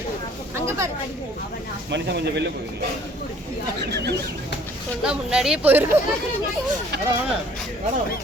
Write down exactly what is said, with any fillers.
மனுஷன் கொஞ்சம் வெளில போயிருக்கு. சொன்னா முன்னாடியே போயிருக்கோம்.